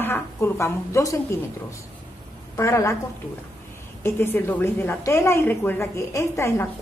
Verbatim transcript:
Ajá, colocamos dos centímetros para la costura. Este es el doblez de la tela y recuerda que esta es la